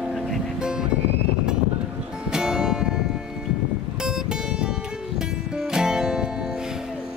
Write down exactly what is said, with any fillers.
(no speech)